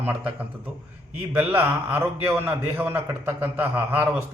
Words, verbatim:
ಮಾಡ್ತಕ್ಕಂಥದ್ದು. ಈ ಬೆಲ್ಲ ಆರೋಗ್ಯವನ್ನು ದೇಹವನ್ನು ಕಟ್ತಕ್ಕಂಥ ಆಹಾರ ವಸ್ತು.